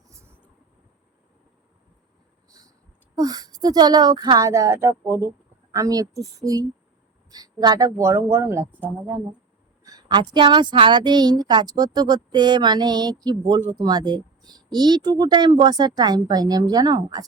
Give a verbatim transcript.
তো চলো খাওয়া দাওয়াটা করুক, আমি একটু শুই, গাটা গরম গরম লাগছে আমার জানো। আজকে আমার সারাদিন কাজ করতে করতে মানে কি বলবো তোমাদের, এইটুকু টাইম বসার টাইম পাইনি আমি জানো।